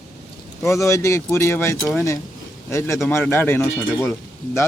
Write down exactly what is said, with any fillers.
તો તો એટલે કે પૂરી ભાઈ તો હે ને એટલે તો મારે દાઢે ન છોટે બોલો.